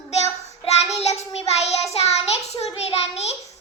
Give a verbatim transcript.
सुखदेव, राणी लक्ष्मीबाई अशा अनेक शूरवीरांनी